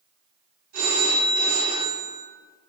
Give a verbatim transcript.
(no speech)